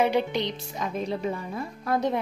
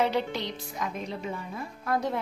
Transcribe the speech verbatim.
tapes available ആണ്. അത്